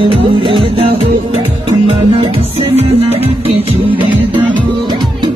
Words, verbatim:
जुड़े दहो, मानव से मानव के जुड़े दहो।